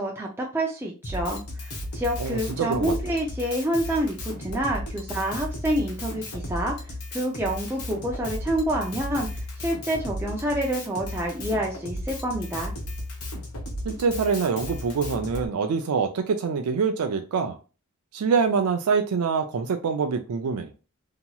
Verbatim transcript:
더 답답할 수 있죠. 지역 어, 진짜 교육청 그런 것 같아. 홈페이지의 현장 리포트나 교사, 학생 인터뷰 기사, 교육연구 보고서를 참고하면 실제 적용 사례를 더 잘 이해할 수 있을 겁니다. 실제 사례나 연구 보고서는 어디서 어떻게 찾는 게 효율적일까? 신뢰할 만한 사이트나 검색 방법이 궁금해.